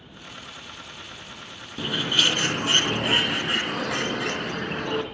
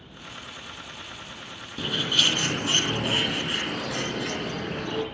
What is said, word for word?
(no speech)